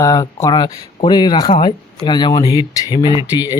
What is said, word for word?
করা করে রাখা হয়। এখানে যেমন হিট, হিউমিডিটি